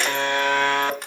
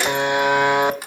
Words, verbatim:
(no speech)